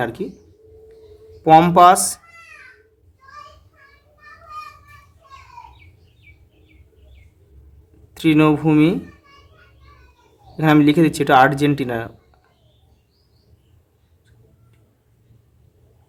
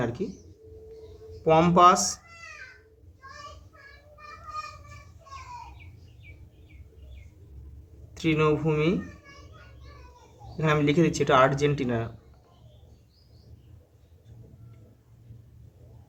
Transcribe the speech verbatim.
আর কি পম্পাস তৃণভূমি, এখানে আমি লিখে দিচ্ছি এটা আর্জেন্টিনা।